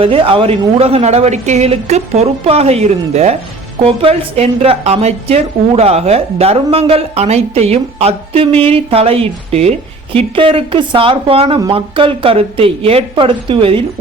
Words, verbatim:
அவரின் ஊடக நடவடிக்கைகளுக்கு பொறுப்பாக இருந்த கொபல்ஸ் என்ற அமைச்சர் ஊடாக தர்மங்கள் அனைத்தையும் அத்துமீறி தலையிட்டு ஹிட்லருக்கு சார்பான மக்கள் கருத்தை ஏற்படுத்துவதில்